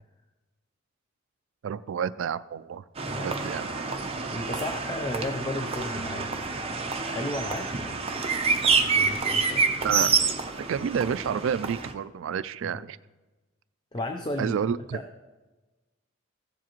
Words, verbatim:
يا رب وعدنا يا عم والله بجد يعني. انت صح يا بالي بتقول معايا حلوه العادي. انا جميلة يا باشا، عربية امريكي برضه معلش يعني. طب عندي سؤال عايز ليك اقول لك. انت.